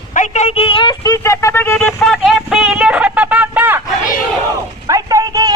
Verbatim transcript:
May kay G S C sa tabagi ni Port F P Ilir sa Tabanda. May kay G